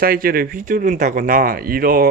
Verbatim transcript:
스타이즈를 휘두른다거나 이런